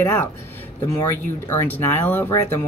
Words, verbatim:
it out. The more you are in denial over it, the more